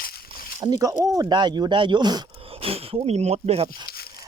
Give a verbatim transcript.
อันนี้ก็โอ้ได้อยู่ได้อยู่โอ้มีมดด้วยครับ